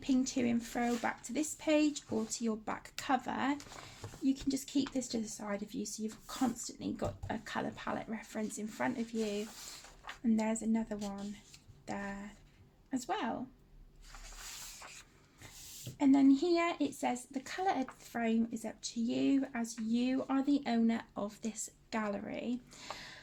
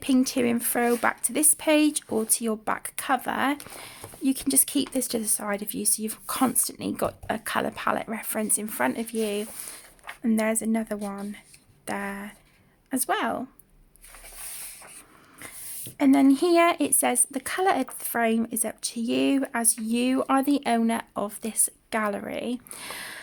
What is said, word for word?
ping to and fro back to this page or to your back cover, you can just keep this to the side of you so you've constantly got a colour palette reference in front of you. And there's another one there as well. And then here it says the colour of the frame is up to you, as you are the owner of this gallery.